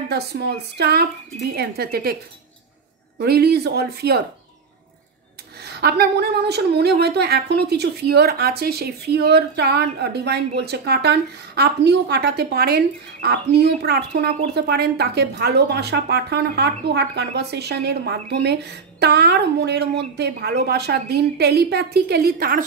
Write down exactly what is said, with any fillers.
the small stop, be empathetic, release all fear. আপনার মনের মানুষের মনে হয়তো এখনো কিছু ফিয়ার আছে, সেই ফিয়ারটা ডিভাইন বলছে কাটান। আপনিও কাটাতে পারেন, আপনিও প্রার্থনা করতে পারেন, তাকে ভালোবাসা পাঠান হার্ট টু হার্ট কনভারসেশনের মাধ্যমে, তার মনের মধ্যে ভালোবাসা দিন, টেলিপ্যাথিক্যালি তার